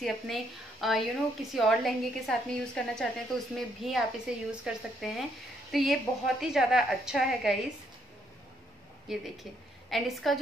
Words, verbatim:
अपने you know किसी और लहंगे के साथ में यूज़ करना चाहते हैं तो उसमें भी आप इसे यूज़ कर सकते हैं। तो ये बहुत ही ज़्यादा अच्छा है गाइस, ये देखिए। एंड इसका